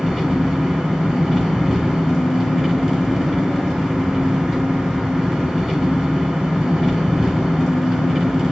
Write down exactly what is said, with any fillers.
(no speech)